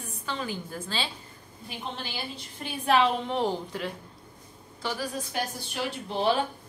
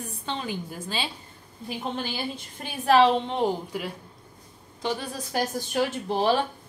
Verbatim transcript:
estão lindas, né? Não tem como nem a gente frisar uma ou outra. Todas as peças show de bola.